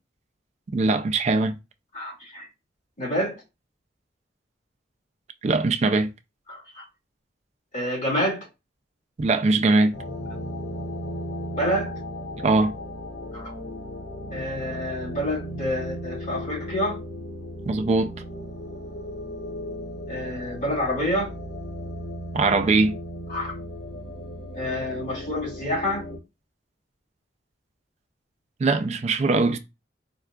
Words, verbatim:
لا مش حيوان. نبات. لا مش نبات. آه، جماد. لا مش جماد. بلد. اه. آه، بلد آه، في أفريقيا. مظبوط. آه، بلد عربية. عربي. آه، مشهورة بالسياحة. لا مش مشهورة أوي.